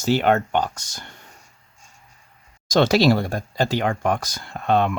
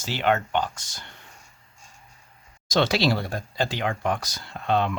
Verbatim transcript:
the art box. So taking a look at that at the art box, um,